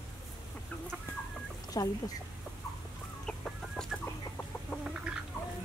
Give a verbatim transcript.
चालेल बस.